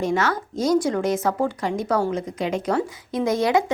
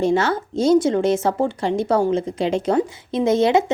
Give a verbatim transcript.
அப்படின்னா ஏஞ்சலுடைய சப்போர்ட் கண்டிப்பாக உங்களுக்கு கிடைக்கும். இந்த இடத்துல